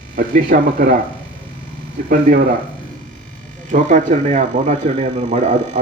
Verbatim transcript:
ಅಗ್ನಿಶಾಮಕರ ಸಿಬ್ಬಂದಿಯವರ ಶೋಕಾಚರಣೆಯ ಮೌನಾಚರಣೆಯನ್ನು ಮಾಡಿ